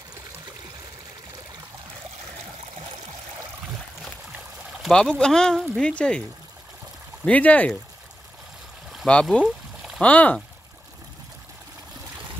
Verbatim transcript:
बाबू हाँ भीज जाए भीज जाए बाबू हाँ